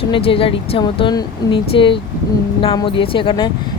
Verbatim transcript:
যে যার ইচ্ছা মতন নিচে নামও দিয়েছে। এখানে